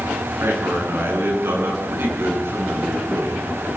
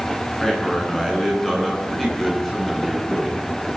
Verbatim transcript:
Piper and I lived on a pretty good familiar footing.